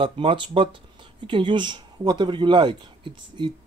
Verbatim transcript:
that much, but you can use whatever you like. It's, it